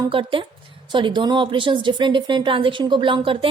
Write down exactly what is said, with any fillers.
करते हैं, सॉरी दोनों ऑपरेशंस डिफरेंट डिफरेंट ट्रांजैक्शन को बिलोंग करते हैं।